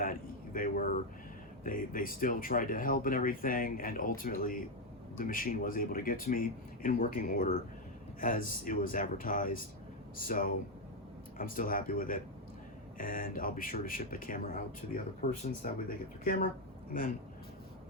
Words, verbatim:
that they were, they, they still tried to help and everything, and ultimately the machine was able to get to me in working order as it was advertised. So I'm still happy with it, and I'll be sure to ship the camera out to the other persons, that way they get their camera, and then